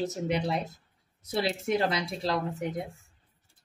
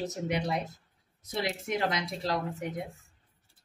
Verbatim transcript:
in their life. So let's see romantic love messages.